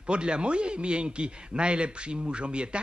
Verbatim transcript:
Podľa mojej mienky najlepším mužom je tak,